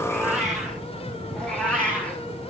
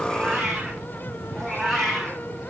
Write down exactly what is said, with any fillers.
(no speech)